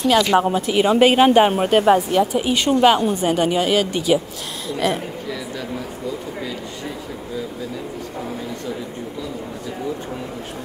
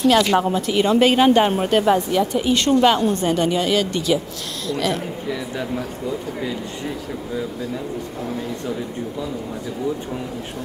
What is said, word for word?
می از مقامات ایران بگیرن در مورد وضعیت ایشون و اون زندانیای دیگه. که در مطبوعات بلژیک به نام خانم ایزار دیوان اومده بود چون ایشون